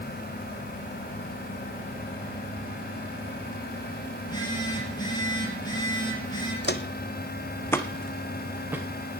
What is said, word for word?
(no speech)